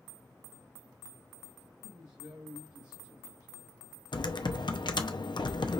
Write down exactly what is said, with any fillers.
He was very distant.